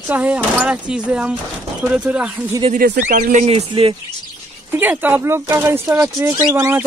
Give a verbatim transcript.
का है, हमारा चीज है, हम थोड़े थोड़े धीरे धीरे से कर लेंगे इसलिए। ठीक है, तो आप लोग का अगर इस तरह का ट्रे कोई बनाना